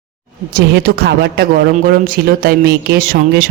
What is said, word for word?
যেহেতু খাবারটা গরম গরম ছিল তাই মেয়েকে সঙ্গে